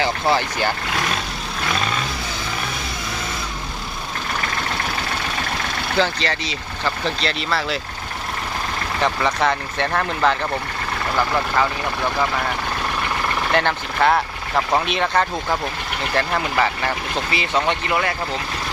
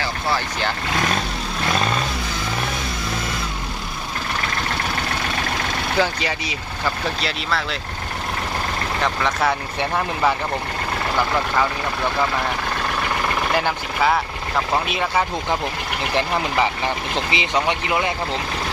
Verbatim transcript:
ออกท่อไอเสียเครื่องเกียร์ดีครับเครื่องเกียร์ดีมากเลยกับราคา หนึ่งแสนห้าหมื่น บาทครับผมสำหรับรอบเช้านี้ครับเราก็มาแนะนำสินค้ากับของดีราคาถูกครับผม หนึ่งแสนห้าหมื่น บาทนะครับส่งฟรีสองร้อยกิโลแรกครับผม